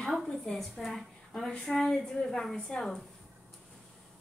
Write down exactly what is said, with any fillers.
help with this, but I, I was trying to do it by myself.